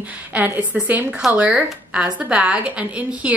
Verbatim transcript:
and it's the same color as the bag, and in here